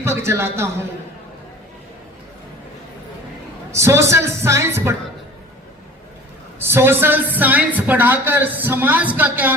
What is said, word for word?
दीपक जलाता हूं, social science पढ़ाकर social science पढ़ाकर समाज का क्या